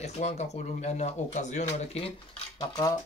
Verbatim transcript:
اخوان كنقولوا بان اوكازيون، ولكن بقى